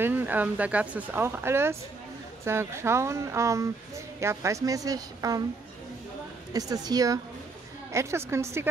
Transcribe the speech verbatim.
Ähm, da gab es das auch alles. Sag, schauen, ähm, ja, preismäßig ähm, ist das hier etwas günstiger.